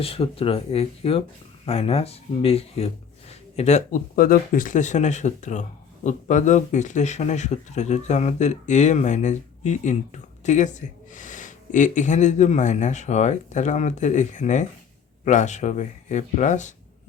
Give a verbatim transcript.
সূত্র এ cube minus B cube, এটা উৎপাদক বিশ্লেষণের সূত্র। উৎপাদক বিশ্লেষণের সূত্র যদি আমাদের এ মাইনাস বি ইন্টু, ঠিক আছে, এ এখানে যদি মাইনাস হয় তাহলে আমাদের এখানে প্লাস হবে, এ প্লাস